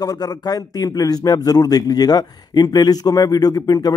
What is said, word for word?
Cover कर रखा है, इन तीन प्लेलिस्ट में आप जरूर देख लीजिएगा। इन प्लेलिस्ट को मैं वीडियो की पिन कमेंट